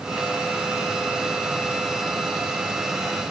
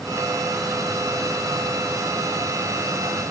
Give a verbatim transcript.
(no speech)